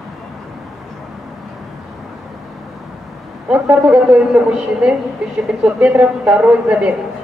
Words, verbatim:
На старту готовятся мужчины, тысяча пятьсот метров, второй забег.